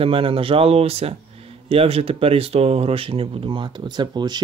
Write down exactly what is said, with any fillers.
на мене нажалувався, я вже тепер із того грошей не буду мати. Оце вийшло.